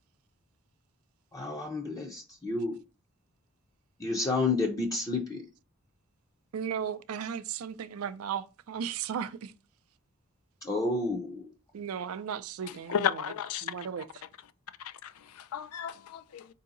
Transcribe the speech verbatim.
Wow, I'm blessed. You you sound a bit sleepy. No, I had something in my mouth. I'm sorry. Oh. No, I'm not sleeping. No, I'm not. I'm wide awake.